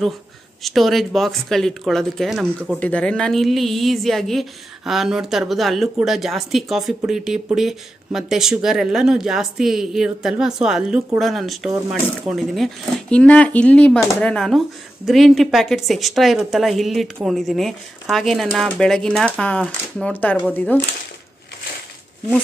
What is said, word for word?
Storage ಬಾಕ್ಸ್ಗಳು ಇಟ್ಕೊಳ್ಳೋದಕ್ಕೆ ನಮ್ಗೆ ಕೊಟ್ಟಿದ್ದಾರೆ. ನಾನು ಇಲ್ಲಿ ಈಸಿಯಾಗಿ ನೋಡ್ತಾ ಇರ್ಬೋದು, ಅಲ್ಲೂ ಕೂಡ ಜಾಸ್ತಿ ಕಾಫಿ ಪುಡಿ, ಟೀ ಪುಡಿ ಮತ್ತು ಶುಗರ್ ಎಲ್ಲನೂ ಜಾಸ್ತಿ ಇರುತ್ತಲ್ವ, ಸೊ ಅಲ್ಲೂ ಕೂಡ ನಾನು ಸ್ಟೋರ್ ಮಾಡಿ ಇಟ್ಕೊಂಡಿದ್ದೀನಿ. ಇನ್ನು ಇಲ್ಲಿ ಬಂದರೆ ನಾನು ಗ್ರೀನ್ ಟೀ ಪ್ಯಾಕೆಟ್ಸ್ ಎಕ್ಸ್ಟ್ರಾ ಇರುತ್ತಲ್ಲ ಇಲ್ಲಿ ಇಟ್ಕೊಂಡಿದ್ದೀನಿ. ಹಾಗೆ ನನ್ನ ಬೆಳಗಿನ ನೋಡ್ತಾ ಇರ್ಬೋದು, ಇದು